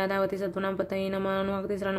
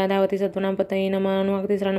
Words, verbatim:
दावती सद्गुणां पतये नमः। अनुवाक तीसरा